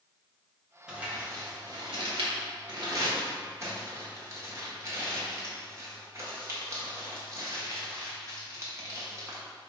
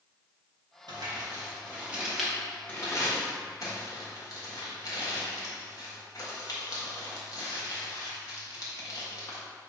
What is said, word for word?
(no speech)